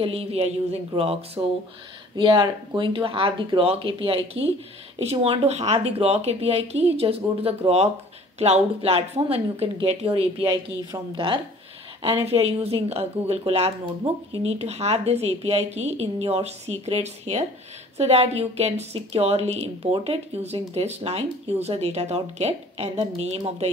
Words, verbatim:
we are using Grok. So we are going to have the Grok A P I key. If you want to have the Grok A P I key, just go to the Grok cloud platform and you can get your A P I key from there. And if you are using a Google Colab notebook, you need to have this A P I key in your secrets here so that you can securely import it using this line, user data.get and the name of the